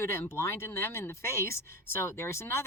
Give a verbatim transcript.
and blinding them in the face. So there's another